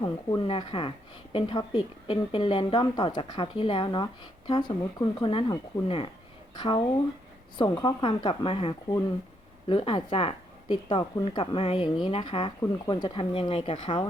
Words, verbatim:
ของคุณนะคะเป็นท็อปิกเป็นเป็นแรนดอมต่อจากคราวที่แล้วเนาะถ้าสมมุติคุณคนนั้นของคุณเนี่ยเขาส่งข้อความกลับมาหาคุณหรืออาจจะติดต่อคุณกลับมาอย่างนี้นะคะคุณควรจะทำยังไงกับเขา